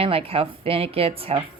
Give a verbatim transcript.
like how thin it gets, how